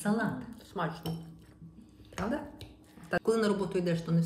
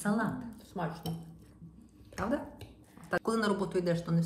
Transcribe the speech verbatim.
Салат. Смачно. Правда? Так, коли на роботу йдеш, то не